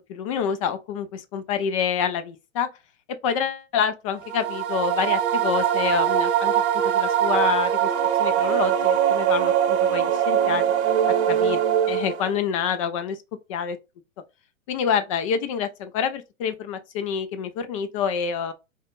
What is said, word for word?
più luminosa o comunque scomparire alla vista. E poi tra l'altro ho anche capito varie altre cose, uhm, anche appunto sulla sua ricostruzione cronologica e come fanno appunto poi gli scienziati a capire quando è nata, quando è scoppiata e tutto. Quindi guarda, io ti ringrazio ancora per tutte le informazioni che mi hai fornito e, uhm